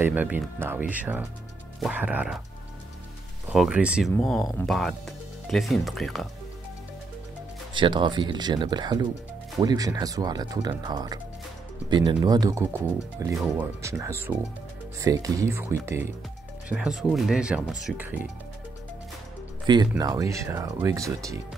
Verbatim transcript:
ما بين تناويشة وحرارة بروغريسيفمون بعد ثلاثين دقيقة. باش يطغى فيه الجانب الحلو واللي باش نحسوه على طول النهار. بين النوا دو كوكو اللي هو باش نحسوه فاكهي فرويتي باش نحسوه ليجيرمون سكري، فيه تناويشة واكزوتيك.